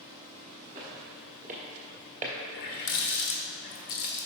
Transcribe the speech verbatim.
(no speech)